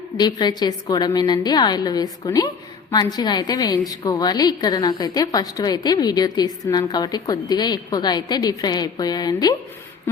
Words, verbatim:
Deep fry చేసుకోవడమేనండి. ఆయిల్లో వేసుకుని మంచిగా అయితే వేయించుకోవాలి. ఇక్కడ నాకైతే ఫస్ట్ అయితే వీడియో తీస్తున్నాను కాబట్టి కొద్దిగా ఎక్కువగా అయితే డీప్ ఫ్రై అయిపోయాయండి.